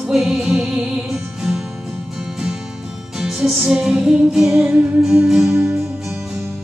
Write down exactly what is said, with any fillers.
sweet to sink in.